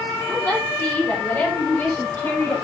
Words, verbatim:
Let's see then. Whatever you wish is carried